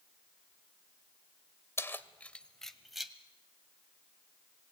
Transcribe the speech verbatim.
(no speech)